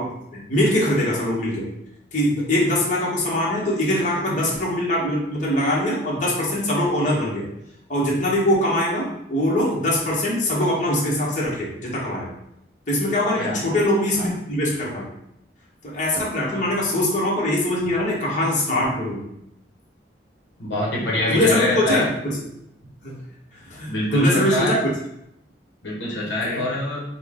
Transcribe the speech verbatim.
मिल के खरीदेगा सब लोग मिलकर कि एक दस लाख का सामान है तो एक लाख का दस लोग मिल मतलब लगा लिया और दस परसेंट सब लोग ओनर बन गए और जितना भी वो कमाएगा वो लोग दस परसेंट सब लोग अपना उसके हिसाब से रखे जितना कमाएगा। तो इसमें क्या होगा छोटे लोग भी इसमें इन्वेस्ट कर पाए। तो ऐसा प्लेटफॉर्म बनाने का सोच कर रहा हूँ और यही समझ नहीं आ रहा है कहाँ से स्टार्ट करूँ। बहुत ही बढ़िया बिल्कुल बिल्कुल सोचा है और